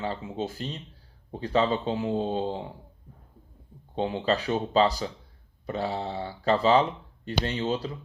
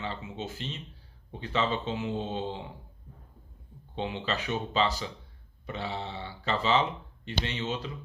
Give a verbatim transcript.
como golfinho, o que estava como, como cachorro passa para cavalo, e vem outro